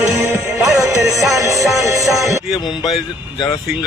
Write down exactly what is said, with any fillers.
ভারতের শান শান শান দিয়ে মুম্বাইয়ের যারা সিঙ্গার